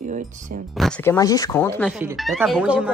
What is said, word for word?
mil e oitocentos. Ah, você quer mais desconto, minha filha? Já tá bom demais.